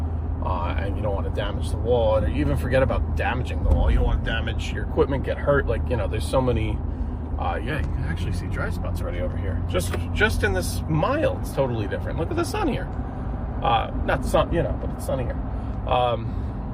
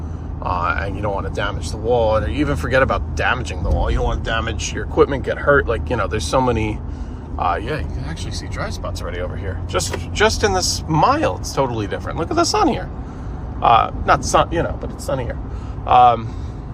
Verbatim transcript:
uh, and you don't want to damage the wall, or even forget about damaging the wall. You don't want to damage your equipment, get hurt. Like, you know, there's so many, uh, yeah, you can actually see dry spots already over here. Just, just in this mile, it's totally different. Look at the sun here. Uh, not sun, you know, but it's sunny here. Um,